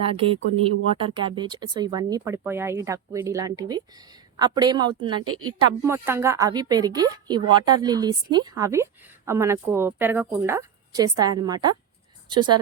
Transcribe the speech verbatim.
అలాగే కొన్ని water cabbage, so ఇవన్నీ పడిపోయాయి, డక్వీడ్ ఇలాంటివి. అప్పుడు ఏమవుతుందంటే ఈ టబ్ మొత్తంగా అవి పెరిగి ఈ వాటర్ లిలీస్ని అవి మనకు పెరగకుండా చేస్తాయన్నమాట. చూసారు